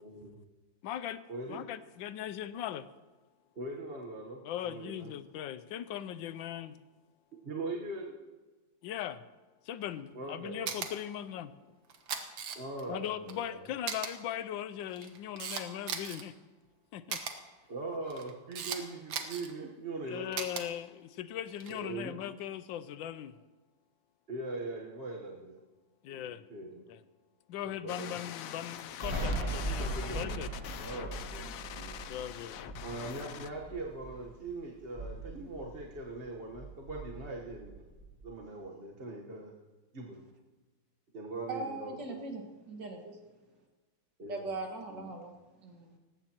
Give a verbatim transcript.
Magat Magat ganyan malo. Oh Jesus Christ. Can call me man. Yeah, seven. I've been here for three months now. I don't buy. Can I buy the one? You know the name. Oh, situation you know the name. America, South Sudan. Yeah, yeah, you buy that. Yeah. Go ahead, ban, ban, ban. Contact me. Very good. Very good. Yeah, yeah, yeah. But see, we can you more take care of the name one? The one in high day. The man I want. The thing is, you. Jangan orang. Oh, jangan pun, jangan pun. Dah barang, orang orang.